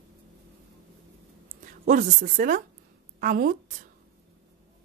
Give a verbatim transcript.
غرزة سلسلة، عمود